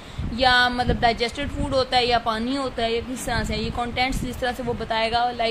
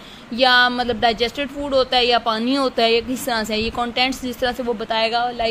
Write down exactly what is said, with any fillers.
या मतलब digested food होता है या पानी होता है या किस तरह से, ये कंटेंट्स जिस तरह से वो बताएगा।